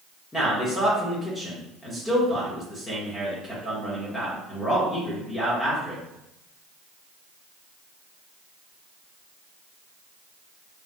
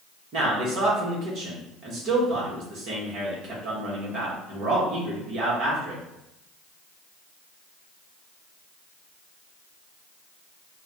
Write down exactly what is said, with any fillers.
Now, they saw it from the kitchen, and still thought it was the same hare that kept on running about, and were all eager to be out after it.